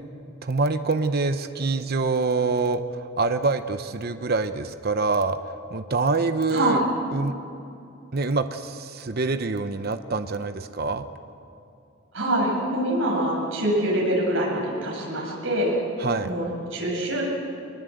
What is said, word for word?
泊まり込みでスキー場アルバイトするぐらいですから、もうだいぶう、はね、うまく滑れるようになったんじゃないですか？はい。もう今は中級レベルぐらいまで達しまして、はい。もうシュシュ